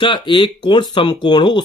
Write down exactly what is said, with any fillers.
का एक कोण समकोण हो